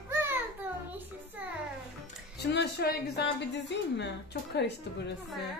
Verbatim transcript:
Buldum yaşasın. Şunları şöyle güzel bir dizeyim mi? Çok karıştı burası. Tamam.